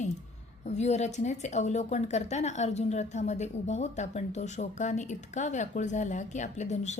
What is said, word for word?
व्यूहरचनेचे अवलोकन करताना अर्जुन रथामध्ये उभा होता, पण तो शोकाने इतका व्याकुळ झाला की आपले धनुष्य